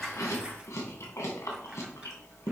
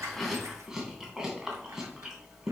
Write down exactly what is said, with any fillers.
(no speech)